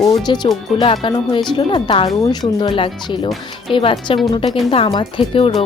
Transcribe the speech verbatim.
ওর যে চোখগুলো আঁকানো হয়েছিল না, দারুণ সুন্দর লাগছিল। এই বাচ্চা বুনুটা কিন্তু আমার থেকেও